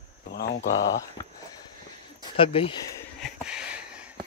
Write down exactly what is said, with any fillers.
बनाऊंगा, थक गई।